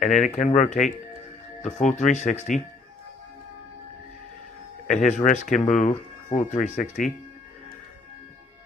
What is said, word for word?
and then it can rotate the full three sixty. And his wrist can move full three sixty.